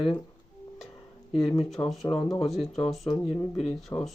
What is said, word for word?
yirmi üç Ağustos, on dokuz Ağustos, yirmi bir Ağustos